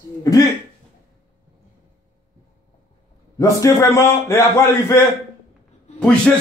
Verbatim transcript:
Et puis, lorsque vraiment les avoir arrivé pour Jésus,